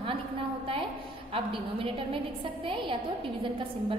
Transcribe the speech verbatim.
कहाँ लिखना होता है, आप डिनोमिनेटर में लिख सकते हैं या तो डिवीजन का सिंबल